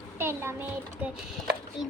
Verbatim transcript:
எல்லாமே இருக்குது.